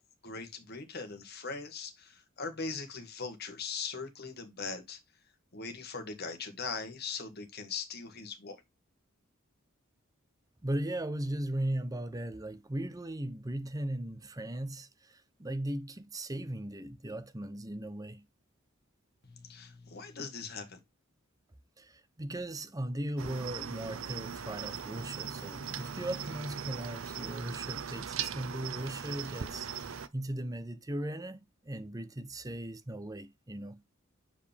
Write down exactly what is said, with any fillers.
Great Britain and France are basically vultures circling the bed, waiting for the guy to die so they can steal his watch. But yeah, I was just reading about that. Like weirdly, Britain and France, like they keep saving the the Ottomans in a way Why does this happen? because uh, they were more terrified of Russia. So if the Ottomans collapse, Russia takes Istanbul. Russia gets into the Mediterranean, and Britain says no way. You know.